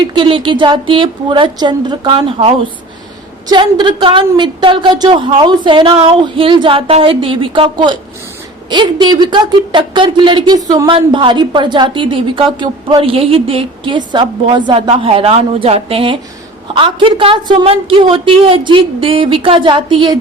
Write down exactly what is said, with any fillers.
के लेके जाती है पूरा चंद्रकांत हाउस। चंद्रकांत मित्तल का जो हाउस है ना वो हिल जाता है। देविका को एक देविका की टक्कर की लड़की सुमन भारी पड़ जाती है देविका के ऊपर। यही देख के सब बहुत ज्यादा हैरान हो जाते हैं। आखिरकार सुमन की होती है जीत, देविका जाती है